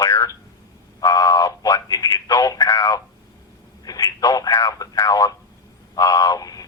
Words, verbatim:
players. Uh, but if you don't have, if you don't have the talent, um,